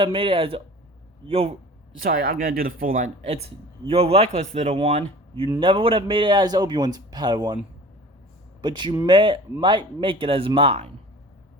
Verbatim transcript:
made it as yo. Sorry, I'm gonna do the full line. It's you're reckless, little one. You never would have made it as Obi-Wan's Padawan, but you may might make it as mine.